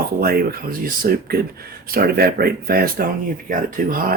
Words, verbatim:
walk away because your soup could start evaporating fast on you if you got it too hot.